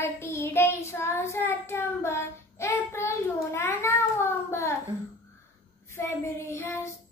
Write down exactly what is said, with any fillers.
thirty days of September, April, June and November. February has